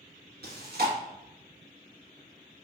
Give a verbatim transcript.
(no speech)